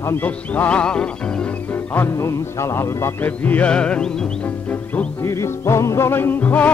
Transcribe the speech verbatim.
Cuando sta, annuncia l'alba che vien, tutti rispondono in coro.